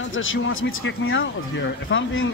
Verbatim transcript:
That she wants me to kick me out of here. If I'm being